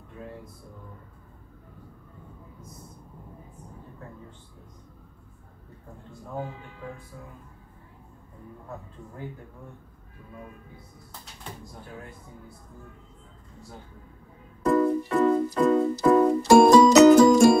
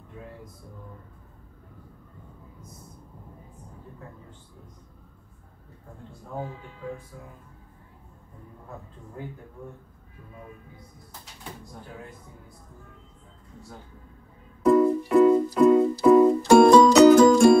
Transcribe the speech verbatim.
dress, so you can use this. You can to know the person, or you have to read the book to know this is exactly. Interesting, is good. Exactly.